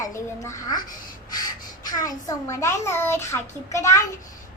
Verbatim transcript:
อย่าลืมนะคะถ่ายส่งมาได้เลยถ่ายคลิปก็ได้